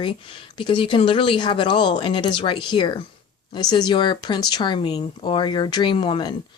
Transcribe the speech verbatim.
because you can literally have it all, and it is right here. This is your Prince Charming or your dream woman.